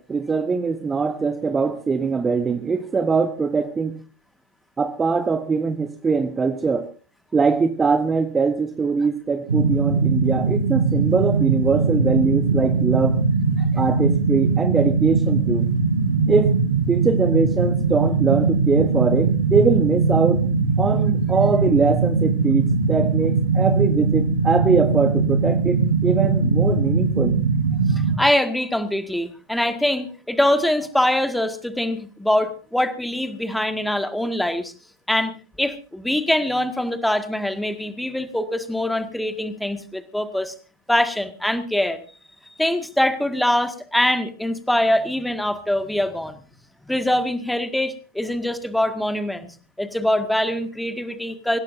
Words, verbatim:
Preserving is not just about saving a building, it's about protecting a part of human history and culture. Like the Taj Mahal tells stories that go beyond India. It's a symbol of universal values like love, artistry, and dedication too. If future generations don't learn to care for it, they will miss out on all the lessons it teaches that makes every visit, every effort to protect it even more meaningful. I agree completely. And I think it also inspires us to think about what we leave behind in our own lives. And if we can learn from the Taj Mahal, maybe we will focus more on creating things with purpose, passion, and care. Things that could last and inspire even after we are gone. Preserving heritage isn't just about monuments, it's about valuing creativity, culture